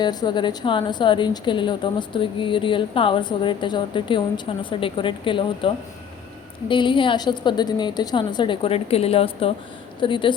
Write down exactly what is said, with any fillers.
Layers वगैरे छान असं अरेंज केलेलं होतं, मस्तपैकी रिअल फ्लावर्स वगैरे त्याच्यावरती ठेवून छान असं डेकोरेट केलं होतं. डेली हे अशाच पद्धतीने इथे छान असं डेकोरेट केलेलं असतं. तर इथे